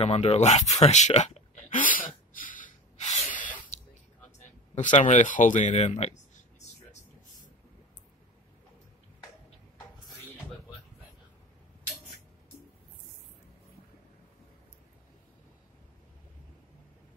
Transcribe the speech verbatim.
I'm under a lot of pressure. Looks like I'm really holding it in. Like,